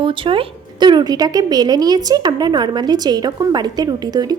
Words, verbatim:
পৌঁছয়। তো রুটিটাকে বেলে নিয়েছি। আমরা নর্মালি যেই রকম বাড়িতে রুটি তৈরি